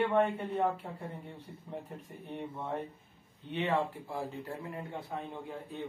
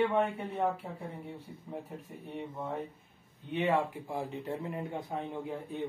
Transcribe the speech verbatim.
ए Y के लिए आप क्या करेंगे, उसी मेथड से ए वाई, ये आपके पास डिटर्मिनेंट का साइन हो गया, ए